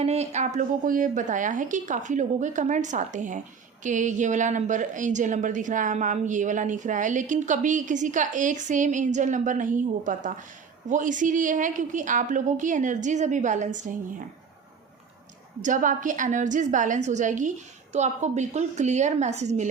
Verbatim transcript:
मैंने आप लोगों को ये बताया है कि काफ़ी लोगों के कमेंट्स आते हैं कि ये वाला नंबर एंजल नंबर दिख रहा है मैम, ये वाला दिख रहा है, लेकिन कभी किसी का एक सेम एंजल नंबर नहीं हो पाता। वो इसीलिए है क्योंकि आप लोगों की एनर्जीज़ अभी बैलेंस नहीं है। जब आपकी एनर्जीज़ बैलेंस हो जाएगी तो आपको बिल्कुल क्लियर मैसेज मिलेगा।